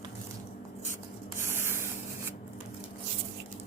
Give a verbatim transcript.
(no speech)